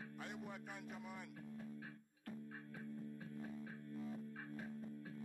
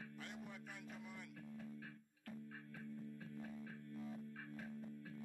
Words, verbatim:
I boy ganja man.